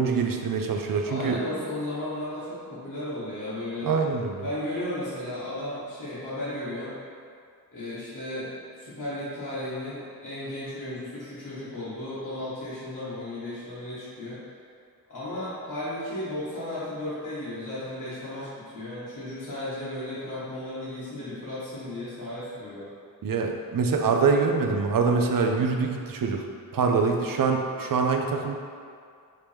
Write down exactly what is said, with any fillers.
geliştirmeye çalışıyorlar. Çünkü aynen, o son zamanlarda çok popüler oldu ya böyle. Aynen öyle. Ben görüyorum mesela adam şey haber görüyor. Ee, işte Süper Lig tarihinin en genç oyuncusu şu çocuk oldu. on altı yaşında mı on yedi yaşında ne çıkıyor. Ama halbuki doksan artı dörtte giriyor. Zaten beşte maç bitiyor. Yani çocuk sadece böyle kramponların ilgisini bir tur atsın diye sahaya sürüyor. Ya mesela Arda'yı görmedin mi? Arda mesela yürüdü gitti çocuk. Parladı gitti. Şu an şu an hangi takım?